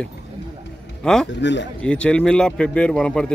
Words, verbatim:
ఈ చెల్మిల్ల పెబ్బేరు వనపర్తి